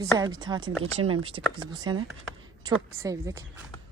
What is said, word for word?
Güzel bir tatil geçirmemiştik biz bu sene. Çok sevdik.